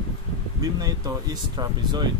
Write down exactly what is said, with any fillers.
beam na ito is trapezoid.